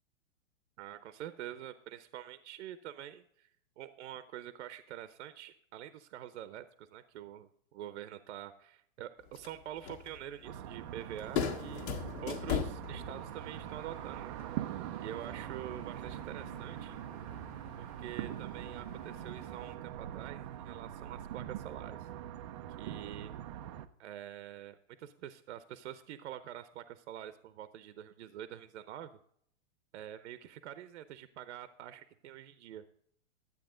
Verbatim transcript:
Ah, com certeza. Principalmente também u- uma coisa que eu acho interessante, além dos carros elétricos, né, que o, o governo tá. eu- O São Paulo foi o pioneiro nisso, de I P V A, e outros estados também estão adotando, né? E eu acho bastante interessante, porque também aconteceu isso há um tempo atrás em relação às placas solares, que é, muitas pessoas, as pessoas que colocaram as placas solares por volta de dois mil e dezoito, dois mil e dezenove, é, meio que ficaram isentas de pagar a taxa que tem hoje em dia.